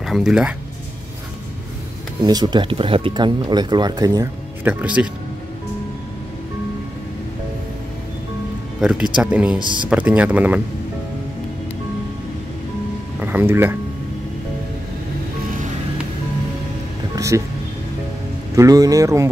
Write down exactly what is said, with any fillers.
Alhamdulillah, ini sudah diperhatikan oleh keluarganya, sudah bersih. Baru dicat ini sepertinya teman-teman. Alhamdulillah, sudah bersih. Dulu ini rumput